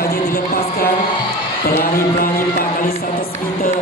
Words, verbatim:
Hanya dilepaskan pelari-pelari empat kali seratus meter.